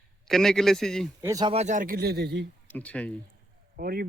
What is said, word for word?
ਕਿੰਨੇ ਕਿੱਲੇ ਸੀ ਜੀ? ਇਹ ਸਵਾ ਚਾਰ ਕਿੱਲੇ ਤੇ ਜੀ। ਅੱਛਾ ਜੀ। और ये